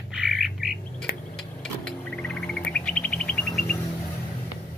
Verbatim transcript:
(no speech)